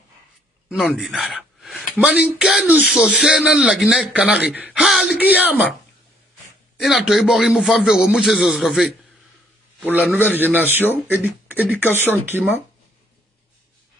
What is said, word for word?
non dinara maninkenu sosena lagine kanaki halgiyama ina to ibori mu fa ve o mu se so fait pour la nouvelle génération éducation kima